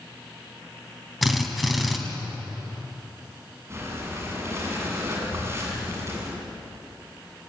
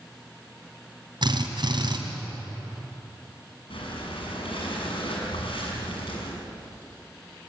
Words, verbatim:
(no speech)